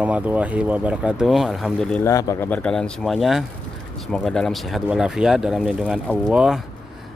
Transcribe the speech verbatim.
Warahmatullahi wabarakatuh. Alhamdulillah, apa kabar kalian semuanya? Semoga dalam sehat walafiat, dalam lindungan Allah.